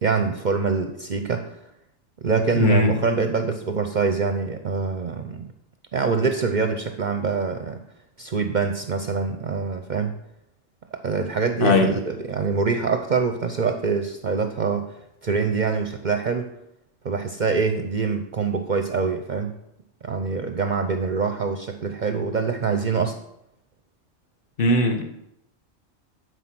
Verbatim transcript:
يعني فورمال سيكا، لكن امم. مؤخرا بقيت بلبس اوفر سايز يعني. آه يعني واللبس الرياضي بشكل عام بقى سويت بانتس مثلا، آه فاهم. آه الحاجات دي في ايوه. ال- يعني مريحة أكتر، وفي نفس الوقت ستايلاتها ترندي يعني وشكلها حلو. فبحسها ايه دي كومبو كويس قوي، فاهم. يعني جامعة بين الراحة والشكل الحلو، وده اللي احنا عايزينه أصلا. امم.